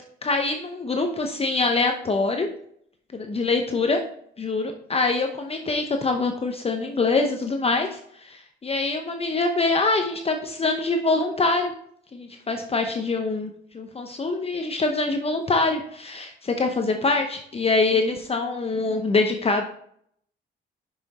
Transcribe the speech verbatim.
caí num grupo, assim, aleatório de leitura, juro. Aí eu comentei que eu tava cursando inglês e tudo mais. E aí uma amiga veio, ah, a gente tá precisando de voluntário. Que a gente faz parte de um, de um fansub e a gente tá precisando de voluntário. Você quer fazer parte? E aí eles são dedicados